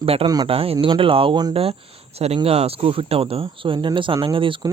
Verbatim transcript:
Better అనమాట. ఎందుకంటే లావుగా ఉంటే సరిగ్గా స్క్రూ ఫిట్ అవ్వదు. సో ఏంటంటే సన్నంగా తీసుకుని